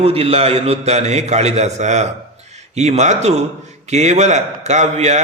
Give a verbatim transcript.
ಎನ್ನುತ್ತಾನೆ ಕಾಳಿದಾಸ. ಈ ಮಾತು ಕೇವಲ ಕಾವ್ಯ